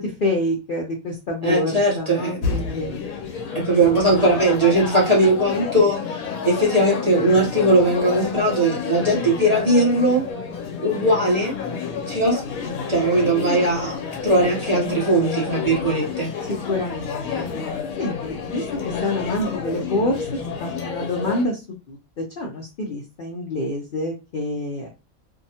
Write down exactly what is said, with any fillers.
fake di questa Eh borsa, certo, no, e quindi è proprio una cosa ancora peggio, cioè ti fa capire quanto effettivamente un articolo venga comprato e la gente per averlo uguale ci va, cioè capito, vai a trovare anche altre fonti, tra virgolette. Sicuramente. Se sei un amante delle borse, ti faccio una domanda su tutte. C'è uno stilista inglese che